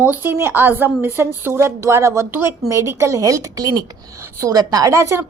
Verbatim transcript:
મોસીને Azam mission Surat દ્વારા વધુ એક મેડિકલ હેલ્થ ક્લિનિક સુરતના અડાજણ